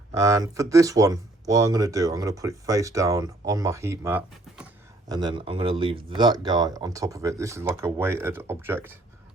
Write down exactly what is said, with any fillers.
And for this one, what I'm going to do, I'm going to put it face down on my heat mat, and then I'm going to leave that guy on top of it. This is like a weighted object.